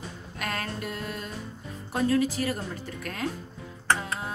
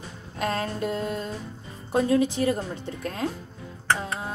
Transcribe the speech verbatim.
And கொஞ்சோண்டு சீரகம் எடுத்திருக்கேன்.